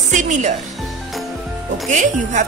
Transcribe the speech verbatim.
similar. Okay, you have